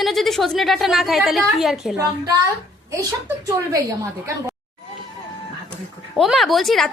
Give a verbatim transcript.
যদি সজনে ডাঁটা না খায় তাহলে কি আর খেলাম, এইসব তো চলবেই আমাদের। ও মা বলছি